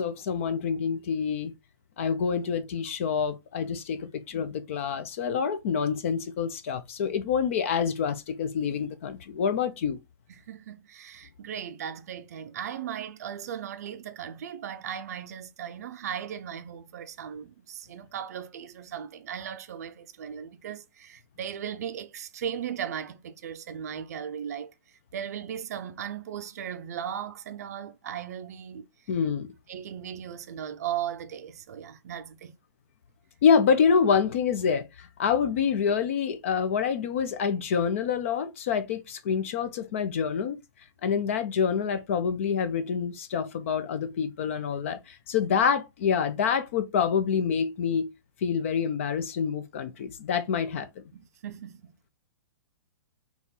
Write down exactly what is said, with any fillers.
of someone drinking tea. I go into a tea shop, I just take a picture of the glass. So, a lot of nonsensical stuff. So, it won't be as drastic as leaving the country. What about you? Great, that's great thing. I might also not leave the country, but I might just uh, you know hide in my home for some you know couple of days or something. I'll not show my face to anyone because there will be extremely dramatic pictures in my gallery. Like there will be some unposted vlogs and all. I will be Hmm. taking videos and all all the day. So yeah, that's the thing. Yeah, but you know, one thing is there. I would be really, uh, what I do is I journal a lot. So I take screenshots of my journals. And in that journal, I probably have written stuff about other people and all that. So that, yeah, that would probably make me feel very embarrassed and move countries. That might happen.